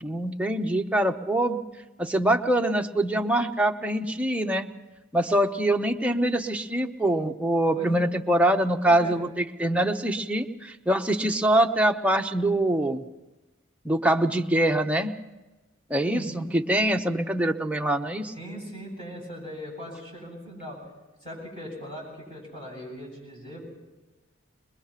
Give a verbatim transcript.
Hum, Entendi, cara. Pô, vai ser bacana, né? Nós podíamos marcar pra gente ir, né? Mas só que eu nem terminei de assistir, pô, a primeira temporada. No caso, eu vou ter que terminar de assistir. Eu assisti só até a parte do, do cabo de guerra, né? É isso? Que tem essa brincadeira também lá, não é isso? Sim, sim, tem essa daí, é quase que chega no final. Sabe o que que eu ia te falar? O que que eu ia te falar? Eu ia te dizer